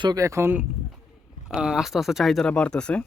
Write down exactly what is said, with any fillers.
এখন আস্তে আস্তে চাহিদাটা বাড়তেছে।